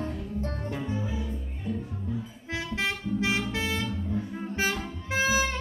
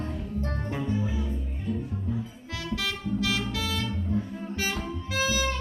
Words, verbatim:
(no speech)